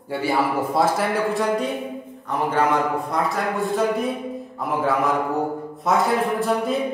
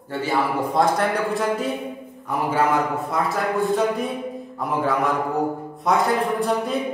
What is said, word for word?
जदि हमको first time देखुछंती हम ग्रामर को फर्स्ट टाइम बुझुछंती हम ग्रामर को फर्स्ट टाइम सुनुछंती